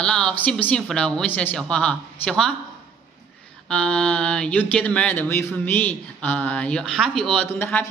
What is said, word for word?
那幸不幸福呢？我问一下小花哈，小花，呃 ，you get married with me， 呃 ，you happy or don't happy？